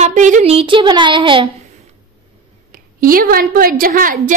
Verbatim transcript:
यहाँ पे जो नीचे बनाया है ये वन पॉइंट जहाँ